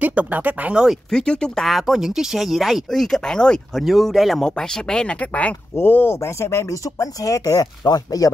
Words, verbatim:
Tiếp tục nào các bạn ơi, phía trước chúng ta có những chiếc xe gì đây? Ý các bạn ơi, hình như đây là một bạn xe ben nè các bạn. Ồ, bạn xe ben bị xúc bánh xe kìa. Rồi bây giờ